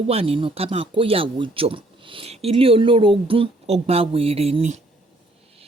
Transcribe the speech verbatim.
wà nínú ká máa kóyàwó jọ. Ilé olórogún ọgbà wèrè ni.